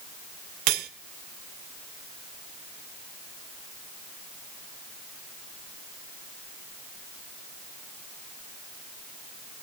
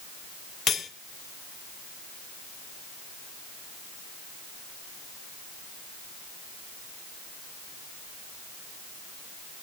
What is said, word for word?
(no speech)